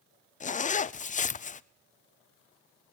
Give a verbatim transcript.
(no speech)